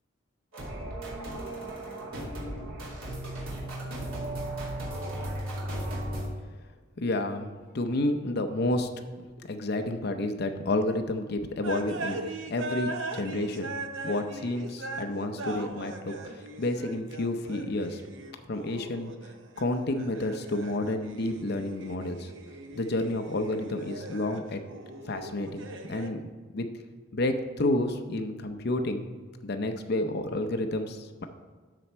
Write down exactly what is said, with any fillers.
Yeah, to me, the most exciting part is that algorithm keeps evolving in every generation. What seems advanced today might look basic in few fe- years. From ancient counting methods to modern deep learning models, the journey of algorithm is long and fascinating. And with breakthroughs in computing, the next wave of algorithms